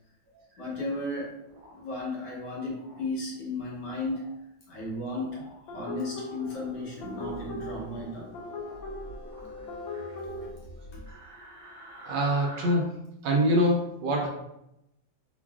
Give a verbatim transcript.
Whatever want, I wanted peace in my mind. I want honest information, not in drama. Uh, true. And you know what?